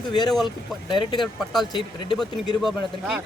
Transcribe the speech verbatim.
వేరే వాళ్ళకి డైరెక్ట్గా పట్టాలు చేయి రెడ్డి బత్తిని గిరిబాబు అతనికి